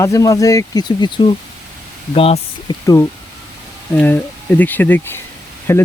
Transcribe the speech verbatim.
মাঝে মাঝে কিছু কিছু গাছ একটু এদিক সেদিক